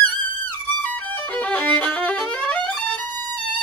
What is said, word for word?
(no speech)